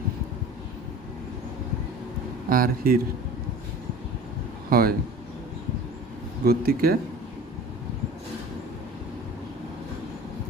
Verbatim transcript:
আরহির হয়, গতিকে